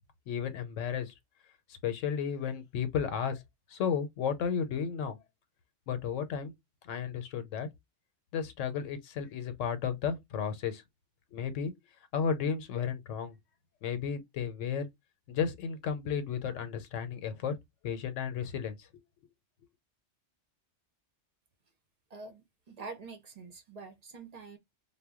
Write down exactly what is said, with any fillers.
even embarrassed, especially when people ask, "So, what are you doing now?" But over time, I understood that the struggle itself is a part of the process. Maybe our dreams weren't wrong. Maybe they were just incomplete without understanding effort, patience, and resilience. Uh, that makes sense, but sometimes